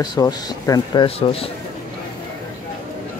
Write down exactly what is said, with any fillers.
pesos, ten pesos.